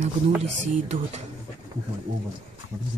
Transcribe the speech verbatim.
Нагнулись и идут.